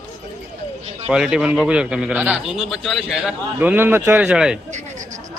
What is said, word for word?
Quality पण बघू शकता मित्रांनो. दोन दोन बच्चेवाले शेळ्या आहे.